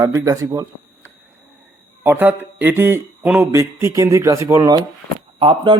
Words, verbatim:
সার্বিক রাশিফল, অর্থাৎ এটি কোনো ব্যক্তি কেন্দ্রিক রাশিফল নয়। আপনার